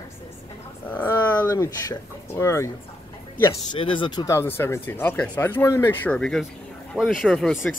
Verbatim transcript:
Uh, let me check. Where are you? Yes, it is a two thousand seventeen. Okay, so I just wanted to make sure because I wasn't sure if it was six